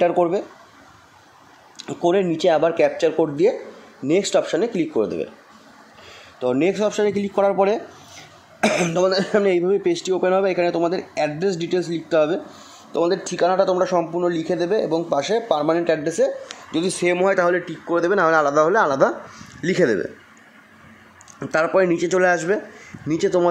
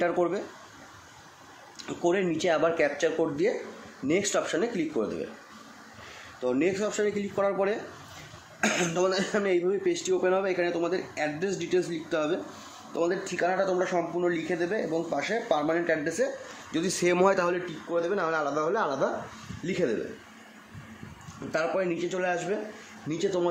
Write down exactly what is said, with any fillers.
Enter করবে, করে নিচে আবার ক্যাপচার কোড দিয়ে নেক্সট অপশানে ক্লিক করে দেবে। তো নেক্সট অপশানে ক্লিক করার পরে তোমাদের সামনে এইভাবে পেজটি ওপেন হবে। এখানে তোমাদের অ্যাড্রেস ডিটেলস লিখতে হবে, তোমাদের ঠিকানাটা তোমরা সম্পূর্ণ লিখে দেবে এবং পাশে পার্মানেন্ট অ্যাড্রেসে যদি সেম হয় তাহলে টিক করে দেবে, নাহলে আলাদা হলে আলাদা লিখে দেবে। তারপরে নিচে চলে আসবে, নিচে তোমার